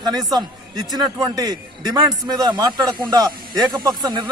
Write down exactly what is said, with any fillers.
కనీసం ఇచ్చినటువంటి డిమాండ్స్ మీద మాట్లాడకుండా ఏకపక్ష నిర్ణయం